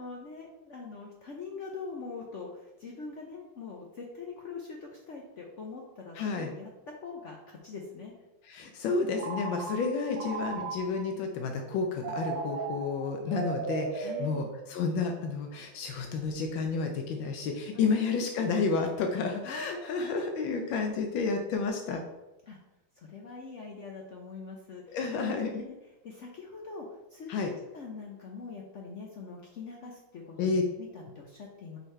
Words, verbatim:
もうね、あの他人がどう思うと自分がね、もう絶対にこれを習得したいって思ったらね、はい。やった方が勝ちですね。そうですね。ま、それが一番自分にとってまた効果がある方法なので、もうそんなあの仕事の時間にはできないし、今やるしかないわとかいう感じでやってました。あ、それはいいアイデアだと思います。はい。ね、で、先ほど通勤時はい。間なんかもやっぱりね、その聞き流すっていうことをやってええ。みたっておっしゃっていま